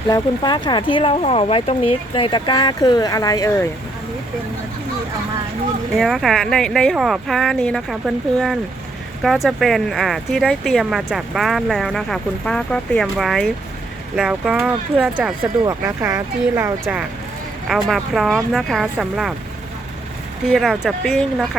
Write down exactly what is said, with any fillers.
แล้วคุณป้าค่ะที่เราห่อไว้ตรงนี้ในตะกร้าคืออะไรเอ่ยอันนี้เป็นที่เอามานี่นี่นะคะในในห่อผ้านี้นะคะเพื่อนๆก็จะเป็นอ่าที่ได้เตรียมมาจากบ้านแล้วนะคะคุณป้าก็เตรียมไว้แล้วก็เพื่อจะสะดวกนะคะที่เราจะเอามาพร้อมนะคะสำหรับที่เราจะปิ้งนะคะ